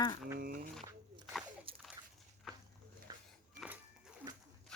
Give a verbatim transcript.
อืม